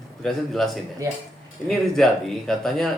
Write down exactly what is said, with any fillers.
Dikasih jelasin ya. Iya. Ini Rizaldi katanya